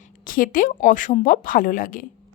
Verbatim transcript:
খেতে অসম্ভব ভালো লাগে।